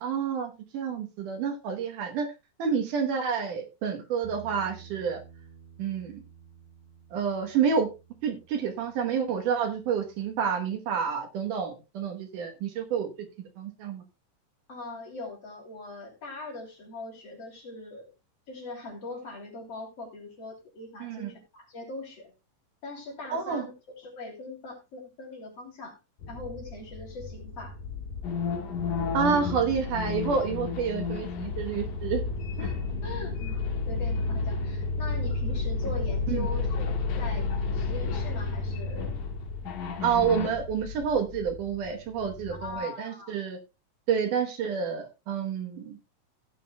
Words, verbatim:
哦，是这样子的，那好厉害。那那你现在本科的话是，嗯，呃，是没有具具体的方向吗？因为我知道就是会有刑法、民法等等等等这些，你是会有具体的方向吗？呃，有的，我大二的时候学的是，就是很多法律都包括，比如说土地法、侵权嗯，法这些都学。但是大哦，三就是会分分分分那个方向，然后我目前学的是刑法。啊，好厉害！以后以后可以成为刑事律师。嗯，有点夸张。那你平时做研究嗯。是在实验室吗？还是？啊，我们我们是会有自己的工位，是会有自己的工位，但哦是对，但是嗯。